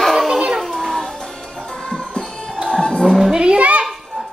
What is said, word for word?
मेरी